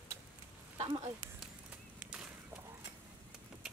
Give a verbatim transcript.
tạm ơi